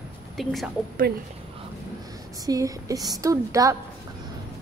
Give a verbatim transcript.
Things are open. See, it's too dark